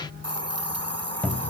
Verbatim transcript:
(no speech)